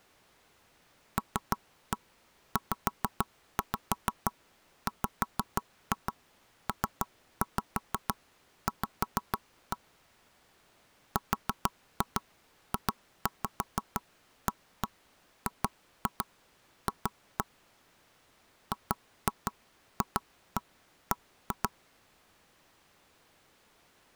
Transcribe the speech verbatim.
(no speech)